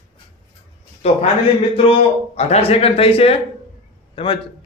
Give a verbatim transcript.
તો ફાઇનલી મિત્રો અઢાર સેકન્ડ થઈ છે તેમજ